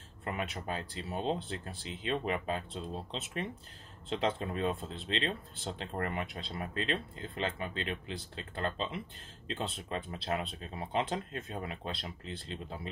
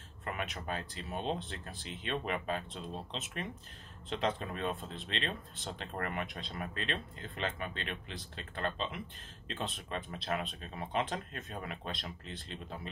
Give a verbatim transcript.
from Metro by T-Mobile. As you can see here, we are back to the welcome screen. So that's going to be all for this video. So thank you very much for watching my video. If you like my video, please click the like button. You can subscribe to my channel so you can get more content. If you have any question, please leave it down below.